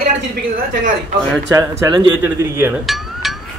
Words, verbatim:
Challenge ഏറ്റെടുത്തിരിക്കുകയാണ്.